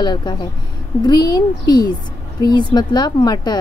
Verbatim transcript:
Colour का है। Green peas, piece मतलब मटर।